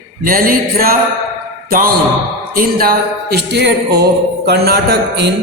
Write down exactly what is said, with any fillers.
Nellitra town in the state of Karnataka in